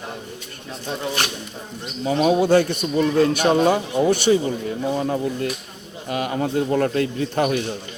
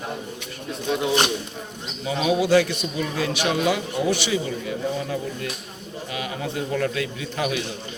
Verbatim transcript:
মামাও বোধ হয় কিছু বলবে ইনশাল্লাহ, অবশ্যই বলবে। মামা না বললে আমাদের বলাটাই বৃথা হয়ে যাবে।